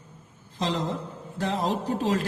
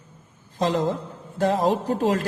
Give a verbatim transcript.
However, the output voltage